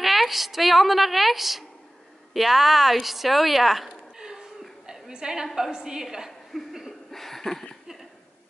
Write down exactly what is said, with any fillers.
rechts. Twee handen naar rechts. Juist, zo ja. We zijn aan het pauzeren.